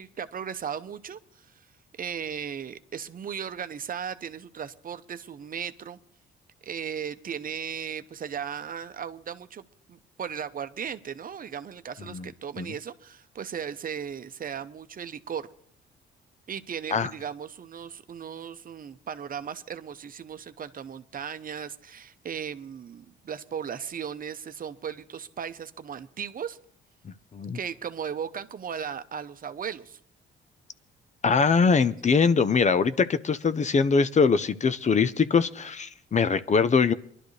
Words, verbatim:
que ha progresado mucho. Eh, es muy organizada, tiene su transporte, su metro, eh, tiene, pues allá abunda mucho por el aguardiente, ¿no? Digamos, en el caso de los que tomen y eso, pues se, se, se da mucho el licor. Y tiene, pues, Ah, digamos, unos, unos mm, panoramas hermosísimos en cuanto a montañas. Em, las poblaciones eh, son pueblitos paisas como antiguos, ujú. que como evocan como a, la- a los abuelos. Ah, entiendo. Mira, ahorita que tú estás diciendo esto de los sitios turísticos, me recuerdo yo.